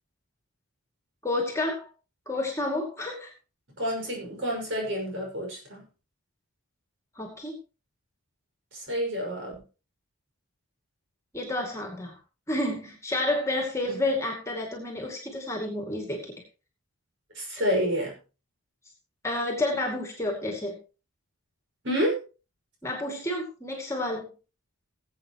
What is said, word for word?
Coach का coach था वो। कौन सी कौन सा गेम का कोच था? हॉकी। सही जवाब। ये तो आसान था। शाहरुख मेरा फेवरेट एक्टर है, तो मैंने उसकी तो सारी मूवीज देखी है। सही है। अ, चल मैं पूछती हूँ अब तेरे से। हम्म। मैं पूछती हूँ नेक्स्ट सवाल।